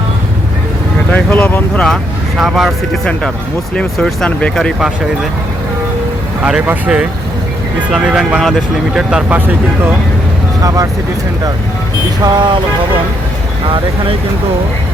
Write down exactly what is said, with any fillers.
এটাই হলো বন্ধুরা Savar city centre, Muslim sweets and bakery পাশে, এই যে আর এ পাশে ইসলামী ব্যাংক বাংলাদেশ লিমিটেড, তার পাশেই কিন্তু সাভার সিটি সেন্টার, বিশাল ভবন। আর এখানেই কিন্তু